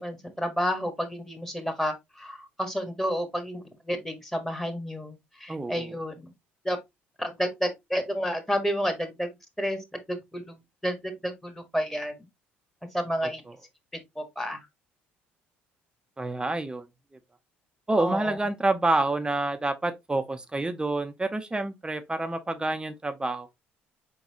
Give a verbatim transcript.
man sa trabaho 'pag hindi mo sila ka kasundo o 'pag hindi maganda yung samahan niyo, Oo. ayun. Dap ah, dagdag eto nga, sabi mo nga dagdag stress, dagdag gulo dadagdag gulo pa 'yan, at sa mga Totoo. iisipin mo pa. Kaya ayun, 'di ba? Oo, mahalaga Oo. ang trabaho na dapat focus kayo dun, pero siyempre para mapagaan yung trabaho